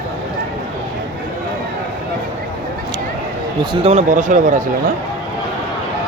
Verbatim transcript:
মিছিল তো মানে বড় সড়ো বড় ছিল না?